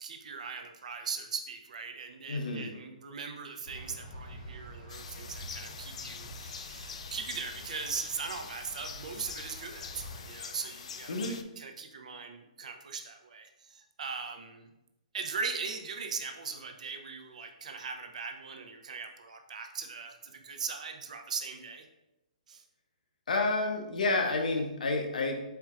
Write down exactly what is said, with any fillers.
keep your eye on the prize, so to speak, right? And and, and Mm-hmm. remember the things that brought you here, or the road things that kind of keep you keep you there, because it's not all bad stuff. Most of it is good, actually. You know, so you, you got to really Mm-hmm. kind of keep your mind kind of pushed that way. Um, is there any, any? Do you have any examples of a day where you were like kind of having a bad one, and you kind of got brought back to the to the good side throughout the same day? Um, yeah, I mean, I, I